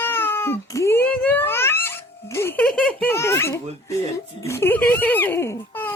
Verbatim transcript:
কি বলতে যাচ্ছি